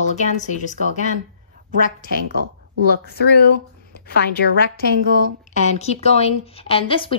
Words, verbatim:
again, so you just go again, rectangle, look through, find your rectangle, and keep going. And this we